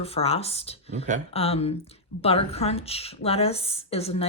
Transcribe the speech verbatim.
frost. Okay. Um, butter crunch lettuce is a nice